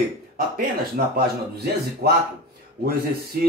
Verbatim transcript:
Apenas na página duzentos e quatro, o exercício